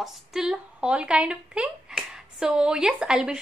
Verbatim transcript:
hostel hall kind of thing. So yes, I'll be